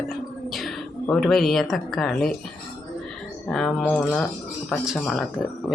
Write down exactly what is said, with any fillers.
ഒരു വലിയ തക്കാളി, മൂന്ന് പച്ചമുളക്,